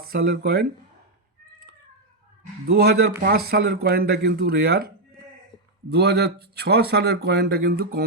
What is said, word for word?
সালের কয়েন। দু হাজার পাঁচ সালের কয়েনটা কিন্তু রেয়ার, দু হাজার ছ সালের কয়েনটা কিন্তু কম